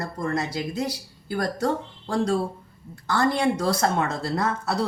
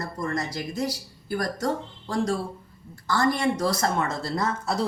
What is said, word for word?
ಪೂರ್ಣ ಜಗದೀಶ್ ಇವತ್ತು ಒಂದು ಆನಿಯನ್ ದೋಸೆ ಮಾಡೋದನ್ನು ಅದು